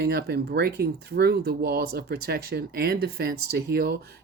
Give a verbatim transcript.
up and breaking through the walls of protection and defense to heal